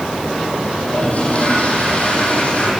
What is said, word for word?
(no speech)